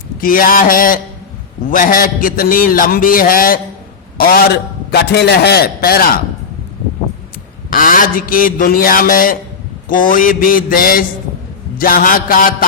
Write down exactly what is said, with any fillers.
किया है वह कितनी लंबी है और कठिन है। पैरा, आज की दुनिया में कोई भी देश जहां का